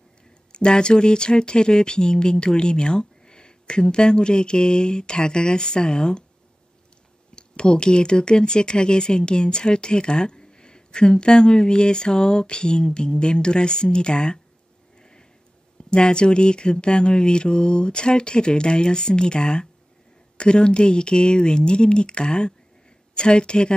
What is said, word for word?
나졸이 철퇴를 빙빙 돌리며 금방울에게 다가갔어요. 보기에도 끔찍하게 생긴 철퇴가 금방울 위에서 빙빙 맴돌았습니다. 나졸이 금방울 위로 철퇴를 날렸습니다. 그런데 이게 웬일입니까? 철퇴가